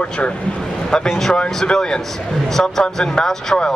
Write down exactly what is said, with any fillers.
torture have been trying civilians, sometimes in mass trials.